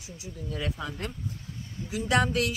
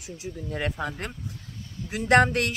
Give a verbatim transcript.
Üçüncü günler efendim. Gündem değişti.